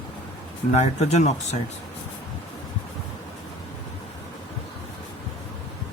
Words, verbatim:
nitrogen oxides.